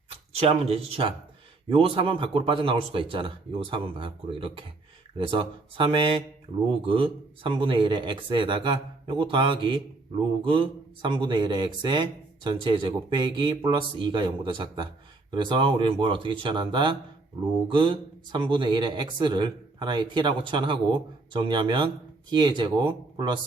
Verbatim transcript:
취하 문제지, 취하. 요 삼은 밖으로 빠져나올 수가 있잖아. 요 삼은 밖으로 이렇게. 그래서 삼의 로그 삼분의 일의 x에다가 요거 더하기 로그 삼분의 일의 x의 전체의 제곱 빼기 플러스 이가 영보다 작다. 그래서 우리는 뭘 어떻게 취한한다? 로그 삼분의 일의 x를 하나의 t라고 취한하고 정리하면 t의 제곱 플러스